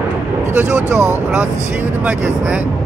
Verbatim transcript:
江戸情緒を表すシーウル巻きですね。